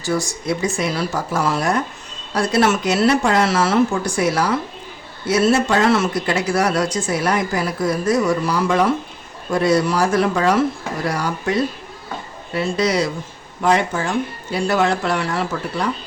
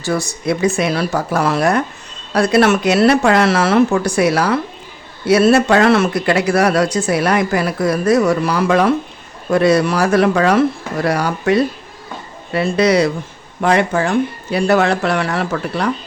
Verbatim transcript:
Juice எப்படி செய்யணும்னு பார்க்கலாம் வாங்க. அதுக்கு நமக்கு என்ன பழம்னாலும் போட்டு செய்யலாம். என்ன பழம் நமக்கு கிடைக்குதோ அதை வச்சு செய்யலாம். இப்போ எனக்கு வந்து ஒரு மாம்பழம், ஒரு மாதுளம்பழம், ஒரு ஆப்பிள், ரெண்டு வாழைப்பழம், எந்த வாழைப்பழம் வேணாலும் போட்டுக்கலாம்.